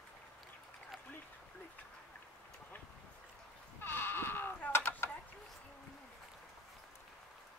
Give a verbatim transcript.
Blik, blik.